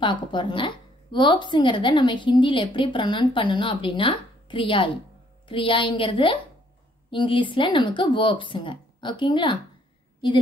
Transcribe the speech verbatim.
பார்க்க போகிறோங்க. வேர்ப்ஸுங்கிறத நம்ம ஹிந்தியில் எப்படி ப்ரொனவுன்ஸ் பண்ணணும் அப்படின்னா கிரியாய். கிரியாய்ங்கிறது இங்கிலீஷில் நமக்கு வேர்ப்ஸுங்க. ஓகேங்களா?